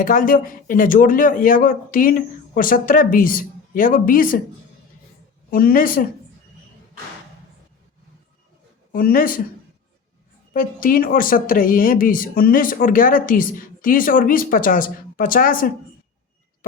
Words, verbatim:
निकाल दियो, इन्हें जोड़ लियो, ये आगो तीन और सत्रह बीस, ये आगो बीस उन्नीस उन्नीस भाई तीन और सत्रह ये हैं बीस, उन्नीस और ग्यारह तीस, तीस और बीस पचास, पचास